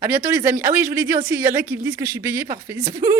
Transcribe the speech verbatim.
À bientôt les amis. Ah oui, je vous l'ai dit aussi, il y en a qui me disent que je suis payée par Facebook.